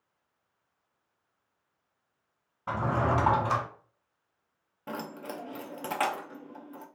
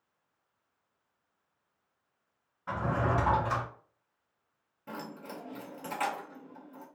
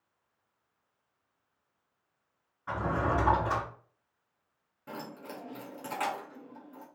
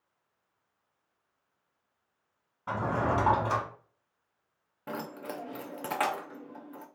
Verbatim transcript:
(no speech)